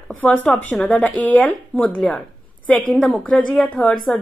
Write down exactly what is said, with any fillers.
First option, that A L Mudliar. Second, the Mukherjee. Third, Sir